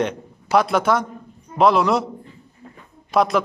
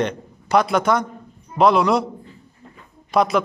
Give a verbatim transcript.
patlatan balonu patlatan